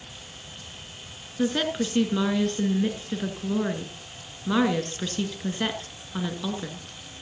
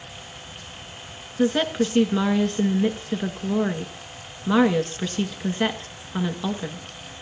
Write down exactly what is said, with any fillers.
Cosette perceived Marius in the midst of a glory. Marius perceived Cosette on an altar.